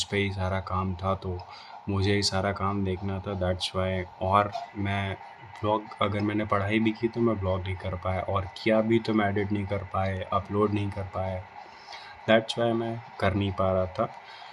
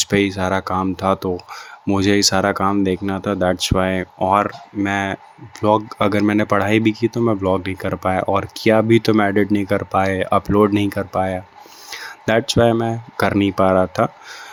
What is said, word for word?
पे ही सारा काम था, तो मुझे ही सारा काम देखना था, दैट्स वाई। और मैं व्लॉग अगर मैंने पढ़ाई भी की तो मैं व्लॉग नहीं कर पाया, और किया भी तो मैं एडिट नहीं कर पाया, अपलोड नहीं कर पाया, दैट्स वाई मैं कर नहीं पा रहा था।